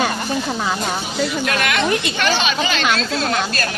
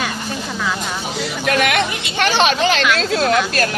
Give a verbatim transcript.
เส้นคณะนะถ้าถอดเมื่อไหร่นี่คือเปลี่ยน